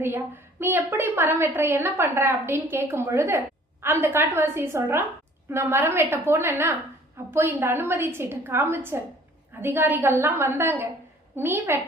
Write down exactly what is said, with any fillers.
சரியா, நீ எப்படி மரம் வெட்டுற, என்ன பண்ற அப்படின்னு கேட்கும் பொழுது அந்த காட்டுவாசி சொல்றான், நான் மரம் வெட்ட போனேன்னா அப்போ இந்த அனுமதி சீட்டை காமிச்ச அதிகாரிகள்லாம் வந்தாங்க, நீ வெட்ட